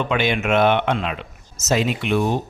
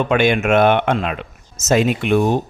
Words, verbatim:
పడేయండ్రా అన్నాడు. సైనికులు